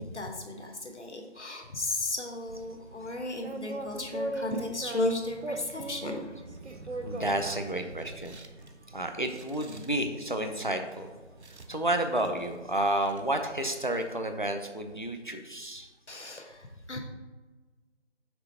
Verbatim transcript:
It does with us today. So, or if their cultural context changed their perception. That's a great question. Uh, it would be so insightful. So, what about you? Uh, what historical events would you choose?